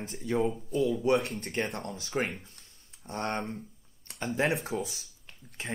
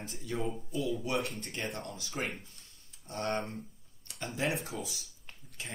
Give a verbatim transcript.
and you're all working together on a screen. Um, and then, of course,